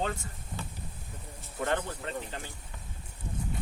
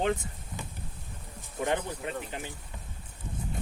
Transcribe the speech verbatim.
bolsa, por árbol prácticamente.